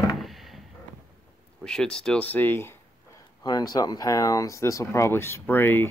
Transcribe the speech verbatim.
We should still see one hundred something pounds. This will probably spray